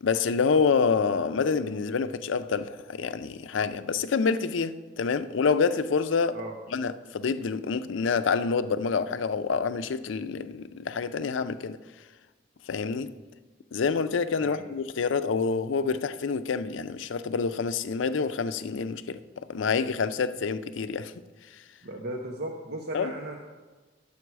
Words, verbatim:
بس اللي هو مدني بالنسبة لي ما كانتش أفضل يعني حاجة، بس كملت فيها تمام. ولو جات لي فرصة اه. وأنا فضيت دل... ممكن إن أنا أتعلم لغة برمجة أو حاجة، أو, أو أعمل شيفت ل- لحاجة تانية، هعمل كده. فاهمني؟ زي ما قلت لك يعني الواحد عنده اختيارات، أو هو بيرتاح فين ويكمل. يعني مش شرط برضه خمس سنين، ما يضيعوا الخمس سنين، إيه المشكلة؟ ما هيجي خمسات زيهم كتير يعني. ب- ب- بالظبط. بص انا اه. انا